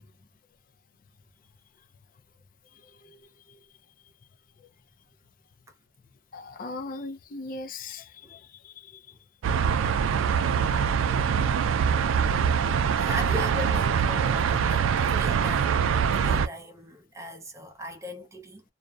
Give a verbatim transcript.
Uh, yes. Have you ever thought about, you know, like creative time as uh, identity?